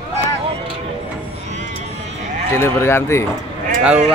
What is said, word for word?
Silih berganti. Lalu